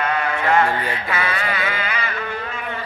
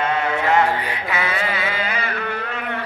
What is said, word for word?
Saya lihat dengan saudara